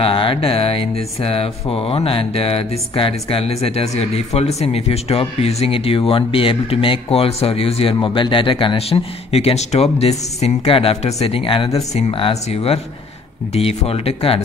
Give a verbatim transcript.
card uh, in this uh, phone, and uh, this card is currently set as your default SIM. If you stop using it, you won't be able to make calls or use your mobile data connection. You can stop this SIM card after setting another SIM as your default card.